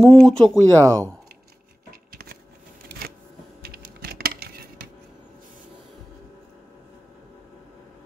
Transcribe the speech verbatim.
Mucho cuidado.